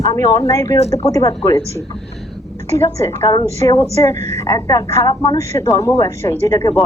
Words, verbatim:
আমি অন্যায়ের বিরুদ্ধে প্রতিবাদ করেছি, ঠিক আছে? কারণ সে হচ্ছে একটা খারাপ মানুষ, সে ধর্ম ব্যবসায়ী যেটাকে